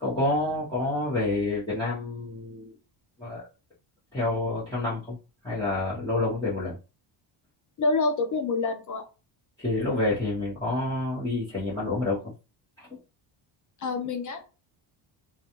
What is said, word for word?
Cậu có có về Việt Nam ờ, theo theo năm không? Hay là lâu lâu mới về một lần? Lâu lâu tôi về một lần cậu ạ. Thì lúc về thì mình có đi trải nghiệm ăn uống ở đâu không? Ờ, mình á,